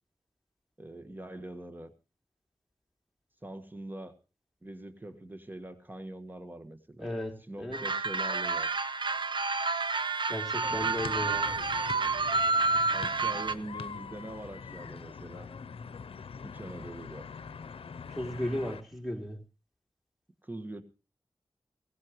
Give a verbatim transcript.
e, yaylaları. Samsun'da Vezirköprü'de şeyler, kanyonlar var mesela. Evet, evet. Sinop'ta şelale var. Gerçekten de öyle ya. Aşağıya indiğimizde ne var aşağıda mesela? İç Anadolu'da. Tuz Gölü var, Tuz Gölü. Kuzgül.